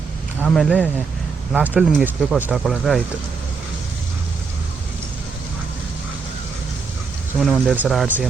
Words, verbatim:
ಆಮೇಲೆ ಲಾಸ್ಟಲ್ಲಿ ನಿಮ್ಗೆ ಎಷ್ಟು ಬೇಕೋ ಅಷ್ಟು ಹಾಕೊಳ್ಳೋದ್ರೆ ಆಯಿತು. ಸುಮ್ಮನೆ ಒಂದೆರಡು ಸಲ ಆಡಿಸಿ